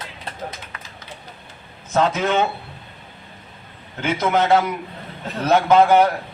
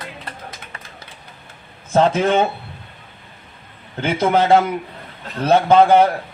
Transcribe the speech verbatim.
साथियों, रितु मैडम लगभग